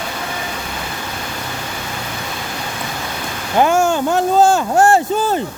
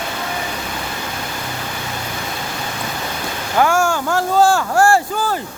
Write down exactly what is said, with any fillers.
À, man lua, ê, xui.